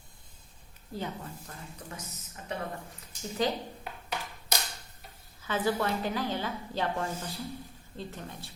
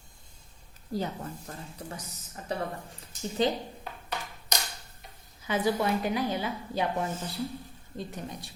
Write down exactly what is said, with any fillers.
या पॉईंटपर्यंत. बस आता बघा इथे हा जो पॉईंट आहे ना, याला या पॉईंटपासून इथे मॅच